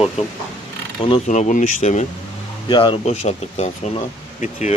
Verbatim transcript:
Hortum. Ondan sonra bunun işlemi yağını boşalttıktan sonra bitiyor.